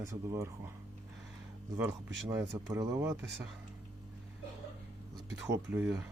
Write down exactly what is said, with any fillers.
Доверху. Зверху починається переливатися, підхоплює